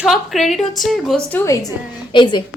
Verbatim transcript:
সব ক্রেডিট হচ্ছে goes to এই যে এই যে